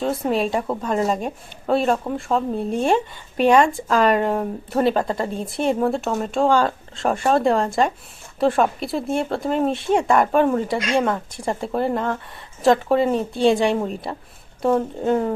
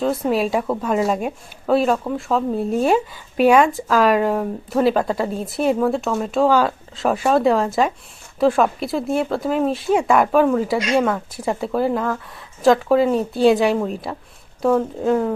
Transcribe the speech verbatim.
একটু স্মেলটা খুব ভালো লাগে। ওই রকম সব মিলিয়ে পেঁয়াজ আর ধনে পাতাটা দিয়েছি। এর মধ্যে টমেটো আর শসাও দেওয়া যায়। তো সব কিছু দিয়ে প্রথমে মিশিয়ে তারপর মুড়িটা দিয়ে মাখছি, যাতে করে না চট করে নেতিয়ে যায় মুড়িটা। তো